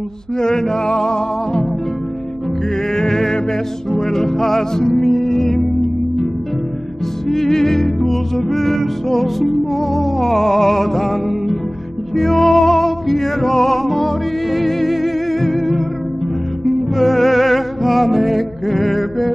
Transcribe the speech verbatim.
Será que besó el jazmín si tus besos matan. Yo quiero morir, déjame que